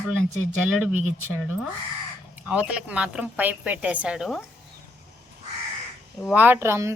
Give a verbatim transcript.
లోపల నుంచి జల్లెడు బిగించాడు, అవతలకి మాత్రం పైప్ పెట్టేశాడు. వాటర్ అంతా